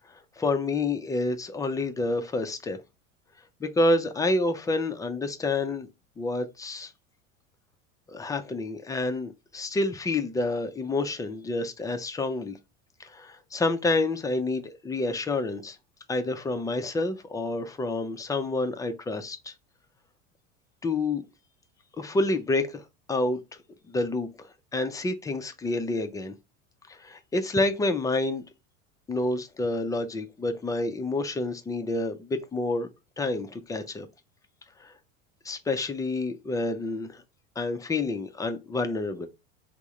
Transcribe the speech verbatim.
For me, it's only the first step because I often understand what's happening and still feel the emotion just as strongly. Sometimes I need reassurance, either from myself or from someone I trust, to fully break out the loop and see things clearly again. It's like my mind knows the logic, but my emotions need a bit more time to catch up, especially when I'm feeling un- vulnerable.